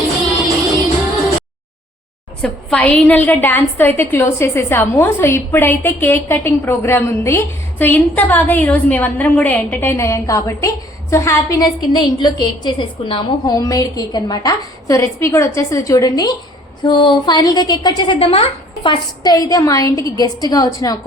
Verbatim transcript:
So ఫైనల్గా డాన్స్తో అయితే close చేసేసాము. సో ఇప్పుడైతే కేక్ కటింగ్ ప్రోగ్రామ్ ఉంది. సో ఇంత బాగా ఈరోజు మేమందరం కూడా ఎంటర్టైన్ అయ్యాం కాబట్టి సో హ్యాపీనెస్ కింద ఇంట్లో కేక్ చేసేసుకున్నాము. హోమ్ మేడ్ కేక్ అనమాట. సో రెసిపీ కూడా వచ్చేస్తుంది చూడండి. సో ఫైనల్గా కేక్ కట్ చేసేద్దామా. ఫస్ట్ అయితే మా ఇంటికి గెస్ట్గా వచ్చిన